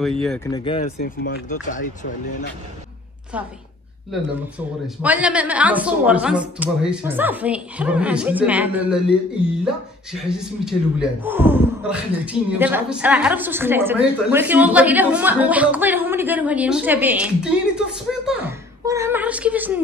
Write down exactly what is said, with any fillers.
وياه كنا جالسين في ماكدو تعيطوا علينا صافي. لا لا ما تصوريش ولا ما غنصور ما تبرهيش صافي حرام بغيت معاك. لا لا لا شي حاجه سميتها الاولاد راه خلعتيني دابا راه عرفت واش خلعتك ولكن والله الا هما وحق الله الا هما اللي قالوها لي المتابعين ديني حتى للسبيطار وراه ما عرفتش كيفاش